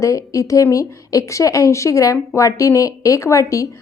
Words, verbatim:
इथे मी एकशे ऐंशी ग्रॅम वाटीने एक वाटी